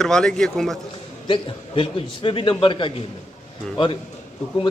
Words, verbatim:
करवा लेगी हुकूमत? बिल्कुल, इस पे भी नंबर का गेम है और हुकूमत